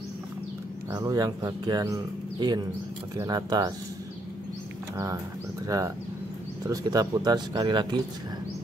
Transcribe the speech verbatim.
Lalu yang bagian in, bagian atas, nah bergerak. Terus kita putar sekali lagi